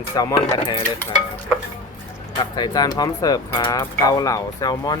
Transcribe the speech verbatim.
แซลมอนกระแทเลยครับตักใส่จานพร้อมเสิร์ฟครับเกาเหลาแซลมอน